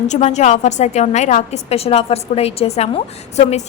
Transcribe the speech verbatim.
మంచి మంచి ఆఫర్స్ అయితే ఉన్నాయి. రాఖీ స్పెషల్ ఆఫర్స్ కూడా ఇచ్చేసాము. So miss